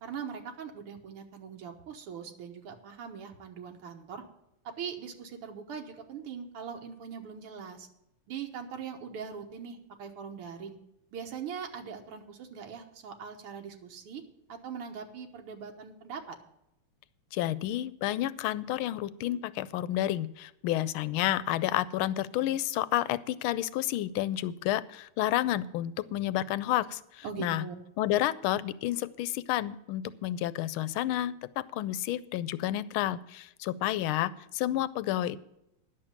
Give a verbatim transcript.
Karena mereka kan udah punya tanggung jawab khusus dan juga paham ya panduan kantor. Tapi diskusi terbuka juga penting kalau infonya belum jelas. Di kantor yang udah rutin nih pakai forum daring, biasanya ada aturan khusus nggak ya soal cara diskusi atau menanggapi perdebatan pendapat? Jadi, banyak kantor yang rutin pakai forum daring. Biasanya ada aturan tertulis soal etika diskusi dan juga larangan untuk menyebarkan hoaks. Oh gitu. Nah, moderator diinstruksikan untuk menjaga suasana tetap kondusif dan juga netral, supaya semua pegawai